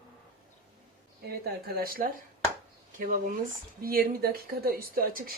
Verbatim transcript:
Evet arkadaşlar, kebabımız bir yirmi dakikada üstü açık